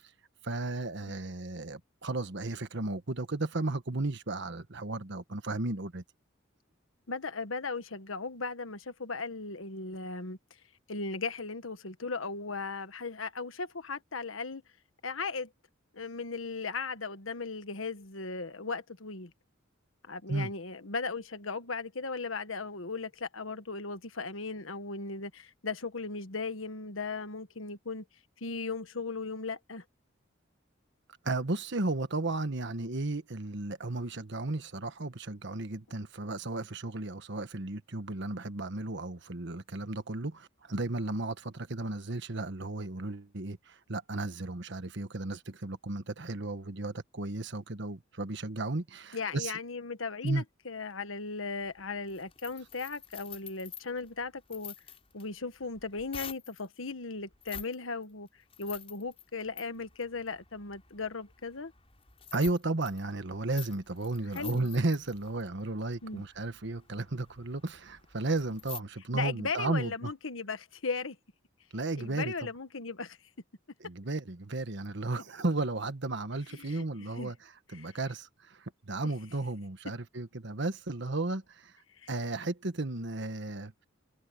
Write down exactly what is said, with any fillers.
ف آآ خلاص بقى هي فكرة موجودة وكده، فما هاجمونيش بقى على الحوار ده وكانوا فاهمين already. بدأ بدأوا يشجعوك بعد أمّا شافوا بقى ال ال آمم، النجاح اللي أنت وصلت له أو ح أو شافوا حتى على الأقل عائد من القعدة قدّام الجهاز وقت طويل، م إمم. يعني بدأوا يشجعوك بعد كده والّا بعد أو يقولوا لك لأ برضه الوظيفة أمان أو إن ده ده شغل مش دايم، ده ممكن يكون في يوم شغل ويوم لأ؟ آآ بُصّي، هو طبعًا يعني إيه، ال هُم بيشجعوني الصراحة وبيشجعوني جدًا في بقى سواء في شغلي أو سواء في اليوتيوب اللي أنا باحب أعمله أو في الكلام ده كلّه، دايمًا لمّا أقعد فترة كده ما انزّلش لأ، اللي هو يقولوا لي إيه، لأ نزّل ومش عارف إيه وكده، الناس بتكتب لك كومنتات حلوة وفيديوهاتك كويسة وكده و فبيشجعوني، يع بس يعني إمم. متابعينك على ال على الaccount بتاعك أو ال الchannel بتاعتك و وبيشوفوا متابعين يعني التفاصيل اللي بتعملها ويوجهوك لأ اعمل كذا، لأ طب ما تجرّب كذا؟ أيوه طبعًا، يعني اللي هو لازم يتابعوني دول حلو. أول ناس اللي هو يعملوا like إمم. ومش عارف إيه والكلام ده كلّه، فلازم طبعًا مش ده ابنهم إجباري دعموا والّا ابنهم. ممكن يبقى اختياري؟ لأ إجباري إجباري والّا طبعًا. ممكن يبقى اخ إجباري، إجباري يعني اللي هو هو لو حد ما عملش فيهم اللي هو تبقى كارثة، دعموا ابنهم ومش عارف إيه وكده، بس اللي هو آآ حتّة إن